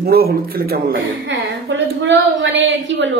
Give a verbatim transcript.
গুঁড়ো হলুদ খেলে কেমন লাগে? হ্যাঁ, হলুদ গুঁড়ো মানে কি বলবো,